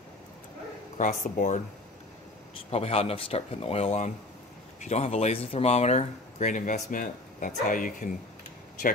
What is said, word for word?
across the board, which is probably hot enough to start putting the oil on. If you don't have a laser thermometer, great investment. That's how you can check